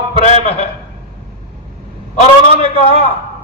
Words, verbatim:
प्रेम है। और उन्होंने कहा